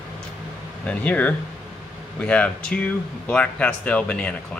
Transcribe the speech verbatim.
And here we have two black pastel banana clamps.